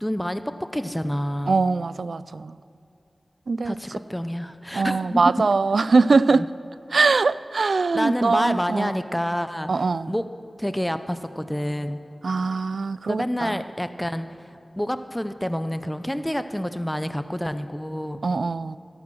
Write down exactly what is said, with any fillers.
눈 많이 뻑뻑해지잖아. 어, 맞아, 맞아. 근데 다 진짜, 직업병이야. 어, 맞아. 나는 너, 말 많이 어, 어, 하니까 어. 목 되게 아팠었거든. 아, 그래서 그러겠다. 맨날 약간 목 아플 때 먹는 그런 캔디 같은 거 좀 많이 갖고 다니고 어, 어.